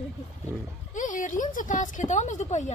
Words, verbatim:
ए हेरियन से ताश खेता में दुपहिया